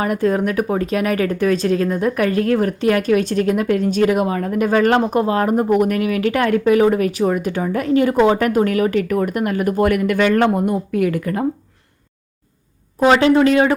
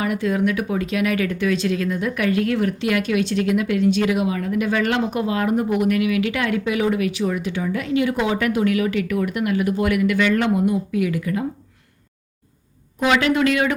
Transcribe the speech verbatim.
ആണ് തീർന്നിട്ട് പൊടിക്കാനായിട്ട് എടുത്തു വെച്ചിരിക്കുന്നത്. കഴുകി വൃത്തിയാക്കി വെച്ചിരിക്കുന്ന പെരിഞ്ജീരകമാണ്. അതിൻ്റെ വെള്ളമൊക്കെ വാർന്നു പോകുന്നതിന് വേണ്ടിയിട്ട് അരിപ്പയിലോട് വെച്ച് കൊടുത്തിട്ടുണ്ട്. ഇനി ഒരു കോട്ടൺ തുണിയിലോട്ട് ഇട്ട് കൊടുത്ത് നല്ലതുപോലെ ഇതിൻ്റെ വെള്ളം ഒന്ന് ഒപ്പിയെടുക്കണം. കോട്ടൺ തുണിയിലോട്ട്